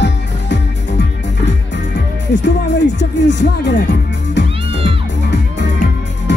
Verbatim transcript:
És továbbra is csak ilyen slágerek.